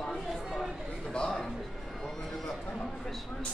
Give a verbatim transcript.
The bottom. What would we do about that?